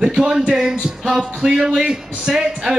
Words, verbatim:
The condemns have clearly set out